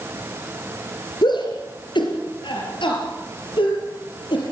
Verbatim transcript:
(no speech)